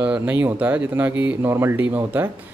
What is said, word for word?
नहीं होता है जितना कि नॉर्मल डी में होता है।